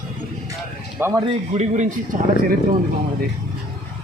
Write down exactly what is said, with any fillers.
బామర్ది గుడి గురించి చాలా చరిత్ర ఉంది బామర్ది.